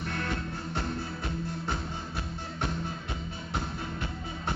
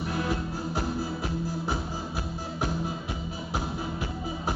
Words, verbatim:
(no speech)